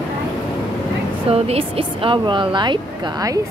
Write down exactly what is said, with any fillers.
So this is our light, guys.